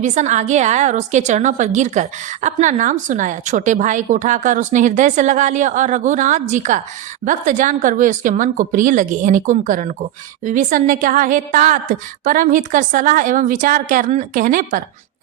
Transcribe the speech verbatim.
विभीषण आगे आया और उसके चरणों पर गिरकर अपना नाम सुनाया। छोटे भाई को उठाकर उसने हृदय से लगा लिया और रघुनाथ जी का भक्त जानकर वे उसके मन को प्रिय लगे, यानी कुंभकर्ण को। विभीषण ने कहा, हे तात, परम हित कर सलाह एवं विचार कहने पर